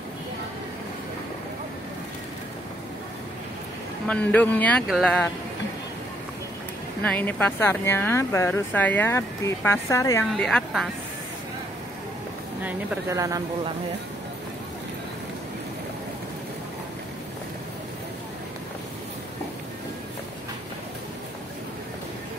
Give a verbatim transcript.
Mendungnya gelap. Nah, ini pasarnya. Baru saya di pasar yang di atas. Nah, ini perjalanan pulang ya.